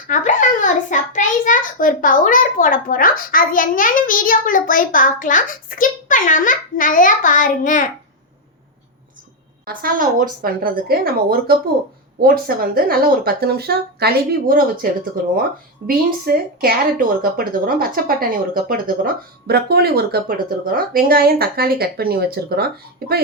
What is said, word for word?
அப்புறம் நம்ம ஒரு சர்ப்ரைஸா ஒரு பவுடர் போட போறோம். அது என்னன்னு வீடியோக்குள்ள போய் பார்க்கலாம். ஸ்கிப் பண்ணாம நல்லா பாருங்க. மசாலா ஓட்ஸ் பண்றதுக்கு நம்ம ஒரு கப்பு ஓட்ஸை வந்து நல்லா ஒரு பத்து நிமிஷம் கழுவி ஊற வச்சு எடுத்துக்கிறோம். பீன்ஸு கேரட் ஒரு கப் எடுத்துக்கிறோம், பச்சை பட்டாணி ஒரு கப் எடுத்துக்கிறோம், ப்ரக்கோலி ஒரு கப் எடுத்துக்கிறோம், வெங்காயம் தக்காளி கட் பண்ணி வச்சுருக்கிறோம். இப்போ